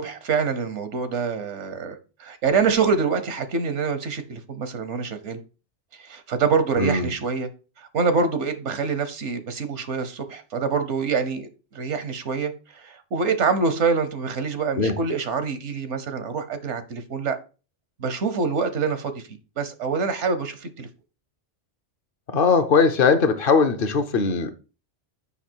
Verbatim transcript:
فعلًا الموضوع ده يعني أنا شغلي دلوقتي حاكمني إن أنا ما امسكش التليفون مثلًا وأنا شغّال، فده برضه ريّحني إمم. شوية، وأنا برضه بقيت باخلّي نَفْسي باسيبه شوية الصبح، فده برضه يعني ريّحني شوية، وبقيت عامله silent ما باخلّيش بقى مش تمام. كل إشعار ييجي لي مثلًا أروح أجري على التليفون لأ، باشوفه الوقت اللي أنا فاضي فيه بس، أو اللي أنا حابب أشوف فيه التليفون. آه كويس، يعني أنت بتحاول تشوف ال